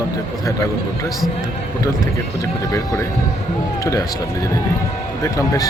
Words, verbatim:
যে কোথায় dragon boat race, hotel থেকে খুঁজে খুঁজে বের করে চলে আসলাম নিজে নিজেই। দেখলাম বেশ